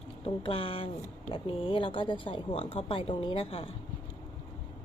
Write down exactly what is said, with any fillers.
ตรงกลางแบบนี้เราก็จะใส่ห่วงเข้าไปตรงนี้นะคะ